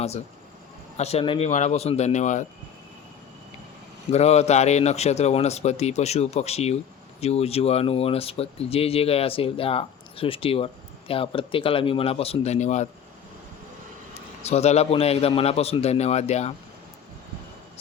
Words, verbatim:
माझं. अशांना मी मनापासून धन्यवाद. ग्रह, तारे, नक्षत्र, वनस्पती, पशु, पक्षी, जीव, जीवाणू, वनस्पती, जे जे काही असेल त्या सृष्टीवर, त्या प्रत्येकाला मी मनापासून धन्यवाद. स्वतःला पुन्हा एकदा मनापासून धन्यवाद द्या.